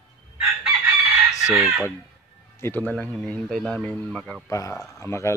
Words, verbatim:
So pag ito na lang hinihintay namin makapa, maka